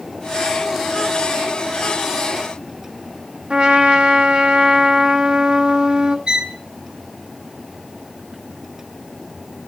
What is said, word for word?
(no speech)